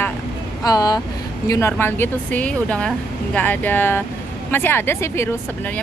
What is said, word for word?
uh, new normal gitu sih, udah nggak ada, masih ada sih virus sebenarnya